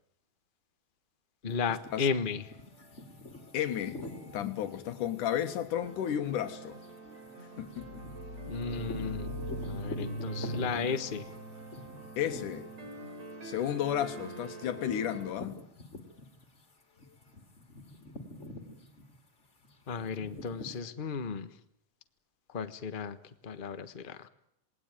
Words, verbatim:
La Estás M. M, tampoco. Estás con cabeza, tronco y un brazo. Mm, a ver, entonces la S. S, segundo brazo. Estás ya peligrando, ¿ah? A ver, entonces, mm, ¿cuál será? ¿Qué palabra será?